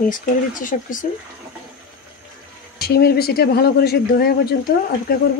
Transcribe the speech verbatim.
Mix করে দিচ্ছি সব কিছু। শিমের বিচিটা ভালো করে সিদ্ধ হওয়া পর্যন্ত অপেক্ষা করব।